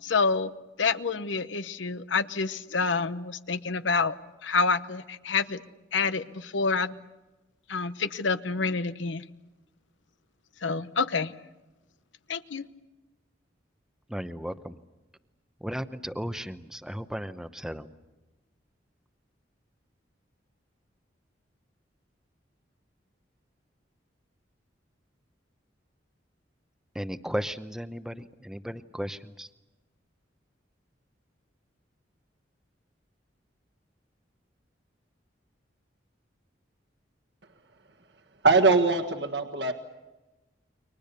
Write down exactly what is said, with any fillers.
So that wouldn't be an issue. I just um, was thinking about how I could have it added before I um, fix it up and rent it again. So, okay. Thank you. No, you're welcome. What happened to Oceans? I hope I didn't upset him. Any questions, anybody? Anybody? Questions? I don't want to monopolize.